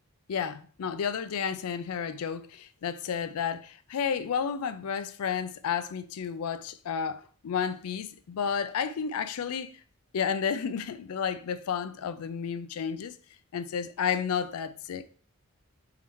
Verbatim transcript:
Yeah. No, the other day I sent her a joke that said that, hey, one of my best friends asked me to watch uh, One Piece, but I think actually, yeah, and then the, like the font of the meme changes and says, I'm not that sick.